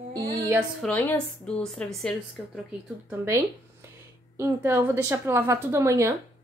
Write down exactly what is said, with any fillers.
E as fronhas dos travesseiros que eu troquei tudo também. Então, eu vou deixar pra lavar tudo amanhã.